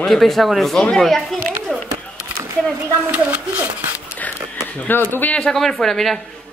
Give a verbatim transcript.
Qué pesado con el fútbol. Pero yo aquí dentro. Se me pican mucho los pies. No, tú vienes a comer fuera, mirad.